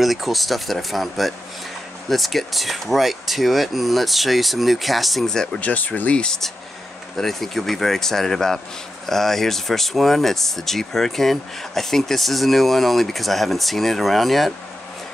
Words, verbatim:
really cool stuff that I found. But let's get to, right to it, and let's show you some new castings that were just released that I think you'll be very excited about. Uh, here's the first one. It's the Jeep Hurricane. I think this is a new one only because I haven't seen it around yet.